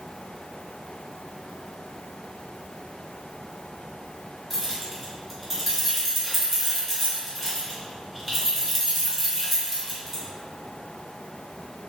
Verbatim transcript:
(no speech)